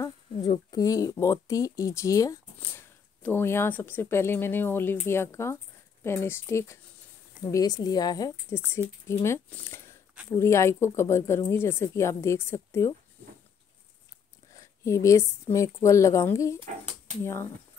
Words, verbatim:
जो कि बहुत ही इजी है। तो यहाँ सबसे पहले मैंने ओलिविया का पेन स्टिक बेस लिया है, जिससे कि मैं पूरी आई को कवर करूँगी। जैसे कि आप देख सकते हो, ये बेस मैं इक्वल लगाऊंगी। यहाँ